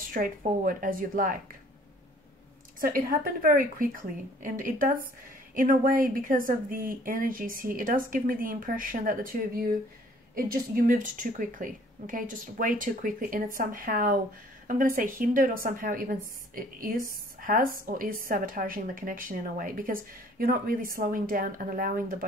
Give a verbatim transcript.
straightforward as you'd like. So it happened very quickly, and it does, in a way, because of the energies here, it does give me the impression that the two of you, it just, you moved too quickly, okay, just way too quickly, and it somehow, I'm going to say hindered, or somehow even is, has, or is sabotaging the connection in a way, because you're not really slowing down and allowing the